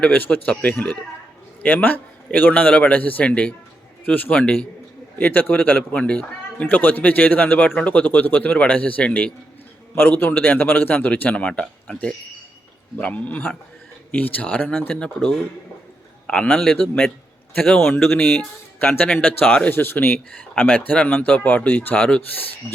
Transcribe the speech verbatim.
వేసుకోవచ్చు, తప్పేం లేదు. ఏమ్మా ఈ గుండంలో పడేసేసేయండి, చూసుకోండి, ఏ తక్కువ కలుపుకోండి. ఇంట్లో కొత్తిమీర చేతికి అందుబాటులో ఉంటే కొత్త కొత్త కొత్తిమీర పడేసేసేయండి, మరుగుతూ ఉంటుంది. ఎంత మరుగుతే అంత రుచి అన్నమాట. అంతే బ్రహ్మ. ఈ చారు అన్నం తిన్నప్పుడు అన్నం లేదు, మెత్తగా వండుకుని కంచ నిండా చారు వేసేసుకుని ఆ మెత్తని అన్నంతో పాటు ఈ చారు